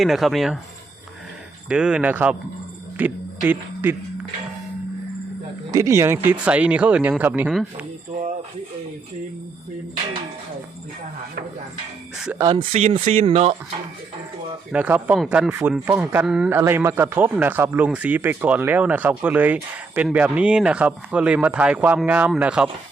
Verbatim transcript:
นะครับเนี่ยเด้อนะครับติดติดติดติดอย่างติดใสนี่เขาเอ่ยยังครับนี่ตัวฟิล์มฟิล์มที่ใส่ติดอาหารนะอาจารย์อันซีนซีนเนาะนะครับป้องกันฝุ่นป้องกันอะไรมากระทบนะครับลงสีไปก่อนแล้วนะครับก็เลยเป็นแบบนี้นะครับก็เลยมาถ่ายความงามนะครับ